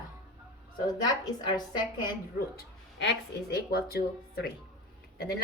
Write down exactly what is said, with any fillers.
So that is our second root. X is equal to three. And then